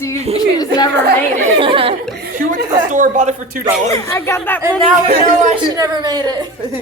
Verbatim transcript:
She's never made it. She went to the store, bought it for two dollars. I got that money. And now we know why she never made it.